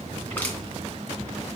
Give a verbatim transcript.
(no speech)